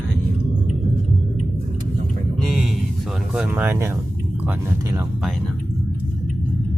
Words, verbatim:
นี่สวนกล้วยไม้เนี่ยก่อนนะที่เราไปนะ